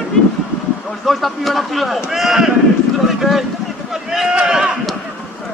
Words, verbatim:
Dojdź na piłę, na piłę!